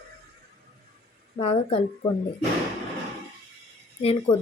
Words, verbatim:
బాగా కలుపుకోండి. నేను కొద్ది